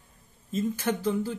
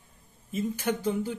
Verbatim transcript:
ಇಂಥದ್ದೊಂದು